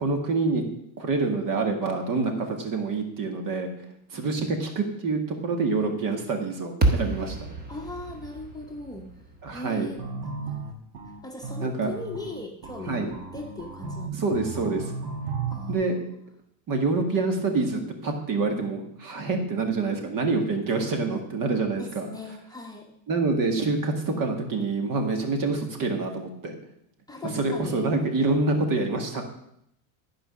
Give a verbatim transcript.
この国に来れるのであればどんな形でもいいっていうので潰しが効くっていうところでヨーロピアン・スタディーズを選びました。ああ、なるほど。はい、えー、あ、じゃあその国に興味があってっていう感じなんですか？そうですそうです。で、まあ、ヨーロピアン・スタディーズってパッて言われてもはへってなるじゃないですか。何を勉強してるのってなるじゃないですか。ですね、はい、なので就活とかの時に、まあ、めちゃめちゃ嘘つけるなと思って、それこそなんかいろんなことやりました。